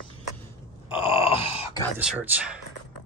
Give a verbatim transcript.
Oh, God, this hurts.